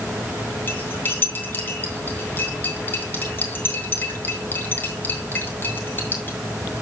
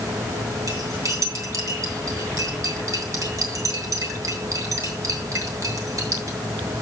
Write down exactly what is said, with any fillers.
(no speech)